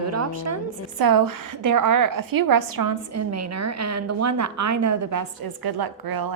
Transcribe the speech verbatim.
food options. So there are a few restaurants in Manor, and the one that I know the best is Good Luck Grill.